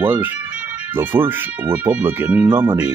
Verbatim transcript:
was the first Republican nominee.